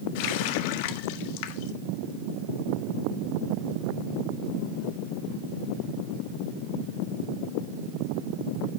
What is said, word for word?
(no speech)